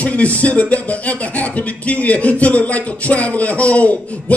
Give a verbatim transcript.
Thinking this shit will never ever happen again. Feeling like I'm traveling home.